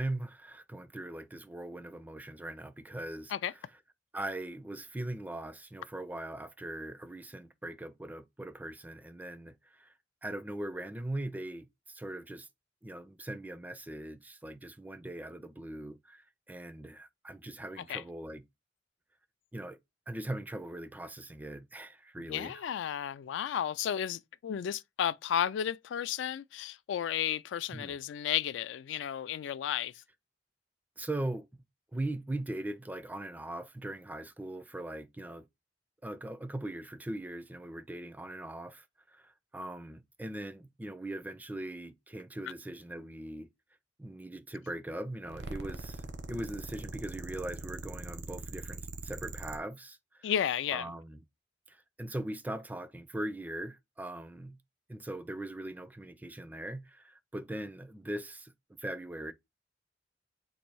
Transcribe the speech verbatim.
I'm going through like this whirlwind of emotions right now because Okay. I was feeling lost, you know, for a while after a recent breakup with a with a person, and then out of nowhere, randomly, they sort of just, you know, send me a message like just one day out of the blue, and I'm just having Okay. trouble, like, you know, I'm just having trouble really processing it, really. Yeah. Wow. So is this a positive person or a person that is negative, you know, in your life? So we we dated like on and off during high school for like, you know, a, cou- a couple years, for two years, you know, we were dating on and off. Um, and then, you know, we eventually came to a decision that we needed to break up. You know, it was it was a decision because we realized we were going on both different separate paths. Yeah, yeah. Um, and so we stopped talking for a year. Um, and so there was really no communication there. But then this February